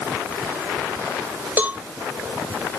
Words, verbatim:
(no speech)